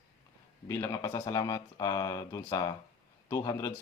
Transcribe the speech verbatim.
bilang pasasalamat uh, dun sa two hundred